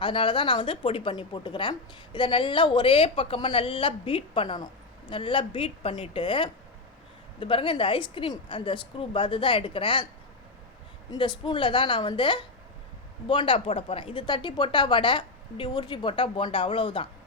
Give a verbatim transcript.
அதனால தான் நான் வந்து பொடி பண்ணி போட்டுக்கிறேன். இதை நல்லா ஒரே பக்கமாக நல்லா பீட் பண்ணணும். நல்லா பீட் பண்ணிவிட்டு இது பாருங்கள், இந்த ஐஸ்கிரீம் அந்த ஸ்க்ரூப் அதுதான் எடுக்கிறேன். இந்த ஸ்பூனில் தான் நான் வந்து போண்டா போட போகிறேன். இது தட்டி போட்டால் வடை, இப்படி உருட்டி போட்டால் போண்டா, அவ்வளவுதான்.